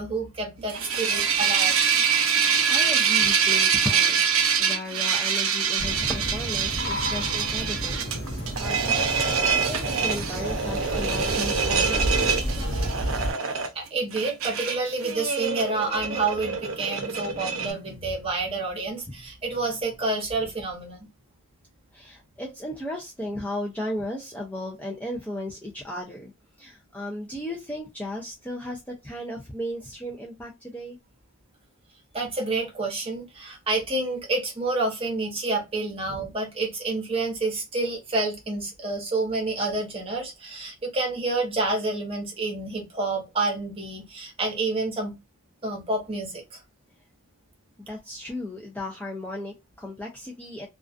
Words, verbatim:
who kept that spirit alive. I agree with you entirely. The raw energy of its performance was just incredible. The entire cast collapsed. It did, particularly with the swing era and how it became so popular with a wider audience. It was a cultural phenomenon. It's interesting how genres evolve and influence each other. Um, do you think jazz still has that kind of mainstream impact today? That's a great question. I think it's more of a niche appeal now, but its influence is still felt in uh, so many other genres. You can hear jazz elements in hip hop, R and B, and B, and even some uh, pop music. That's true. The harmonic complexity it